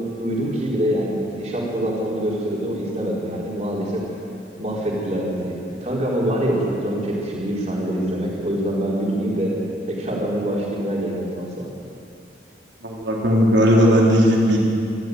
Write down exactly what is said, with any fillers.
Duydum ki bir de yani inşaat programlarını gösteriyordu ama izlemedim yani maalesef mahvettiler beni. Kanka ama var ya çok canım çekti şimdi ilk sahneleri izlemek. O yüzden ben gülmeyeyim de tekrardan bir başlayayım ben geldim aslında. Vallahi galiba ben de yiyeyim.